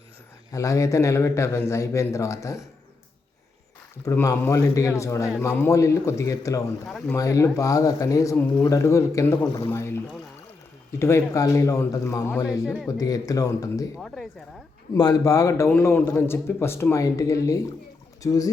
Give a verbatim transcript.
అలాగైతే నిలబెట్టా ఫ్రెండ్స్. అయిపోయిన తర్వాత ఇప్పుడు మా అమ్మ వాళ్ళ ఇంటికి వెళ్ళి చూడాలి. మా అమ్మ వాళ్ళ ఇల్లు కొద్దిగా ఎత్తులో ఉంటుంది. మా ఇల్లు బాగా కనీసం మూడు అడుగులు కిందకు ఉంటుంది. మా ఇల్లు ఇటువైపు కాలనీలో ఉంటుంది. మా అమ్మ వాళ్ళ ఇల్లు కొద్దిగా ఎత్తులో ఉంటుంది. మాది బాగా డౌన్లో ఉంటుందని చెప్పి ఫస్ట్ మా ఇంటికి వెళ్ళి చూసి